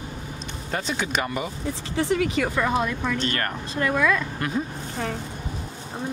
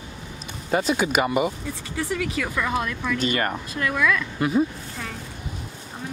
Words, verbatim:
That's a good gumbo. It's, this would be cute for a holiday party. Yeah. Should I wear it? Mm-hmm. Okay.